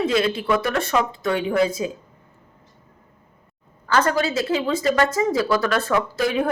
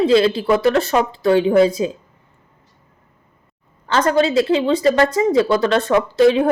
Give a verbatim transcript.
যে এটি কতটা সফট তৈরি হয়েছে। আশা করি দেখেই বুঝতে পারছেন যে কতটা সফট তৈরি